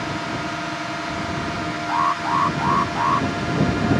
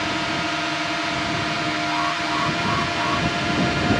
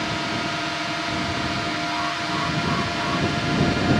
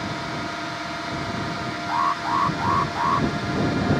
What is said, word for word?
(no speech)